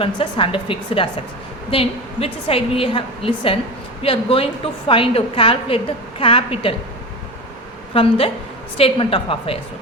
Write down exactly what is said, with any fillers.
expenses and fixed assets. Then which side we have? Listen, we are going to find or calculate the capital from the statement of affairs.